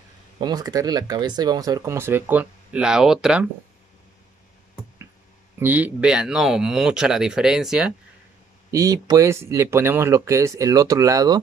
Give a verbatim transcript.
Vamos a quitarle la cabeza y vamos a ver cómo se ve con la otra. Y vean, no, mucha la diferencia. Y pues le ponemos lo que es el otro lado.